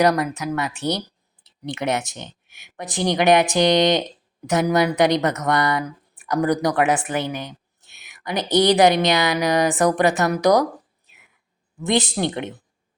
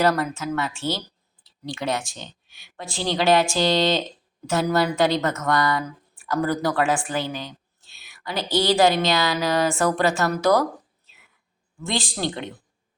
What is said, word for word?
મંથનમાંથી નીકળ્યા છે. પછી નીકળ્યા છે ધન્વંતરી ભગવાન અમૃતનો કળશ લઈને, અને એ દરમિયાન સૌપ્રથમ તો વિષ નીકળ્યું.